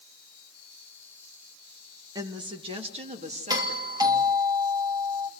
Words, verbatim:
And the suggestion of a septic